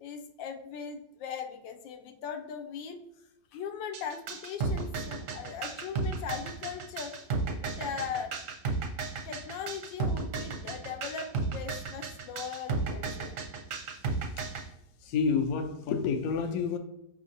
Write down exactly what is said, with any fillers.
is everywhere, we can say. Without the wheel, human transportation, uh, achievements, agriculture, the technology would be uh, developed is much slower, we can say. See, you what for technology?